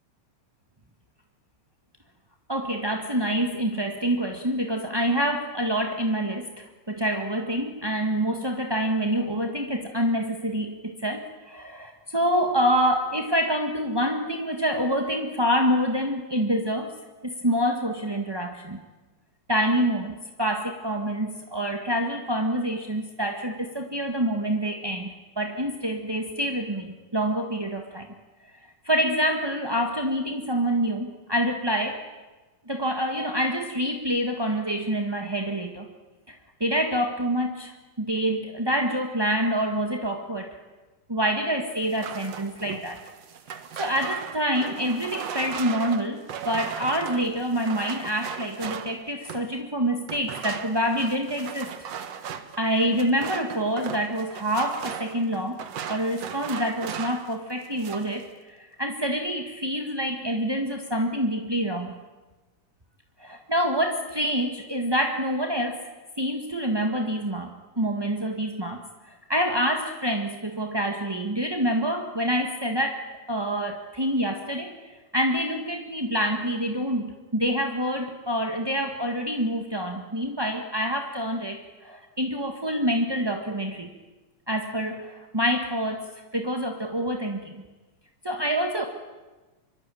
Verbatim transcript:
Okay, that's a nice, interesting question because I have a lot in my list which I overthink, and most of the time, when you overthink, it's unnecessary itself. So, uh, if I come to one thing which I overthink far more than it deserves, is small social interaction. Tiny moments, passive comments, or casual conversations that should disappear the moment they end, but instead they stay with me longer period of time. For example, after meeting someone new, I'll reply the co- uh, you know I'll just replay the conversation in my head later. Did I talk too much? Did that joke land or was it awkward? Why did I say that sentence like that? So at the time, everything felt normal, but hours later, my mind acts like a detective searching for mistakes that probably didn't exist. I remember a pause that was half a second long, or a response that was not perfectly worded, and suddenly it feels like evidence of something deeply wrong. Now, what's strange is that no one else seems to remember these mark, moments or these marks. I have asked friends before casually, do you remember when I said that uh, thing yesterday? And they look at me blankly, they don't. They have heard or they have already moved on. Meanwhile, I have turned it into a full mental documentary as per my thoughts because of the overthinking. So I also